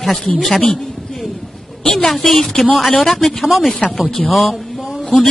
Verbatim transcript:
تسلیم شوی. این لحظه است که ما علیرغم تمام سفاکی ها